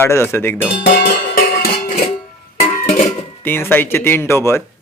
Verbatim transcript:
काढत असत एकदम तीन साईडचे तीन टोबत